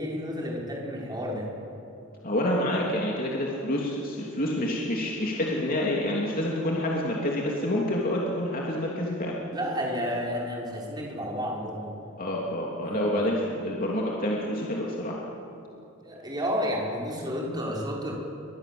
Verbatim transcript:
إيه الفلوس اللي بتتاخد من الحوار ده؟ هو انا معاك يعني كده كده الفلوس، بس الفلوس مش مش مش حته ان هي يعني مش لازم تكون حافز مركزي، بس ممكن في اوقات تكون حافز مركزي فعلا. لا هي يعني مش عايزين نكدب على بعض برضه. اه اه اه لا، وبعدين البرمجه بتعمل فلوس حلوه الصراحه. يا اه يعني بص لو انت شاطر